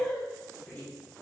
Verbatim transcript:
(no speech)